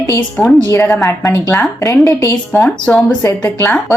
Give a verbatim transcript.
Teaspoon ஜீரகம் add பண்ணிக்கலாம். ரெண்டு டீஸ்பூன் சோம்பு சேர்த்துக்கலாம்.